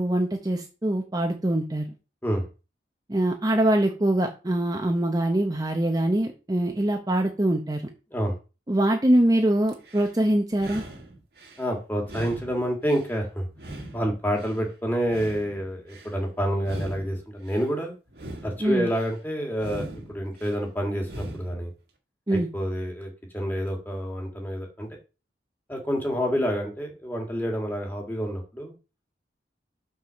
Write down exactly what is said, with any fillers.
వంట చేస్తూ పాడుతూ ఉంటారు. హ్మ్. ఆహ్, ఆడవాళ్ళు ఎక్కువగా ఆహ్, అమ్మ గాని, భార్య గాని ఆహ్, ఇలా పాడుతూ ఉంటారు. అవును. వాటిని మీరు ప్రోత్సహించారా? ఆ! ప్రోత్సహించడం అంటే ఇంకా వాళ్ళు పాటలు పెట్టుకొనే ఎప్పుడన్నా పనులు గాని అలాగ చేస్తుంటారు. నేను గూడా తరచుగా హ్మ్. ఎలాగంటే ఆహ్, ఇప్పుడు ఇంట్లో ఏదైనా పని చేస్తున్నప్పుడు గానీ, హ్మ్. లేకపోతే కిచెన్‌లో ఏదో ఒక వంటనో ఏదో అంటే ఆహ్, కొంచెం హాబీలాగా అంటే వంటలు చేయడం అలాగా హాబీగా ఉన్నప్పుడు